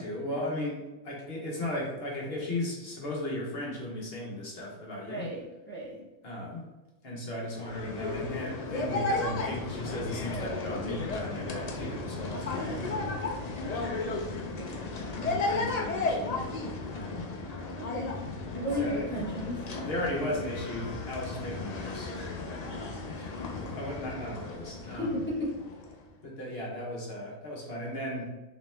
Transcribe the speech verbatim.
to. Well, I mean, like it, it's not like like if, if she's supposedly your friend, she wouldn't be saying this stuff about you. Right, right. Um, and so I just wanted to know. And, and, and, and she says the same stuff about me about me that too. So. So there already was an issue. I was just making it worse. I would not know this. Um, but the, yeah, that was uh, that was fun. And then.